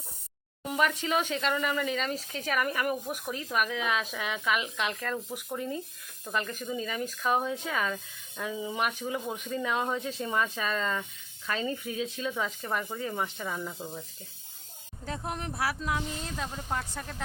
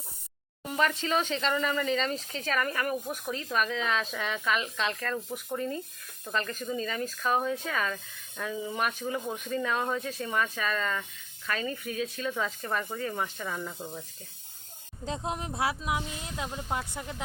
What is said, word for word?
সোমবার ছিল সেই কারণে আমরা নিরামিষ খেয়েছি। আর আমি আমি উপোস করি, তো আগে কাল কালকে আর উপোস করিনি, তো কালকে শুধু নিরামিষ খাওয়া হয়েছে। আর মাছগুলো পরশু দিন নেওয়া হয়েছে, সেই মাছ আর খাইনি, ফ্রিজে ছিল, তো আজকে বার করি এই মাছটা রান্না করবো আজকে। দেখো আমি ভাত নামিয়ে তারপরে পাট শাকের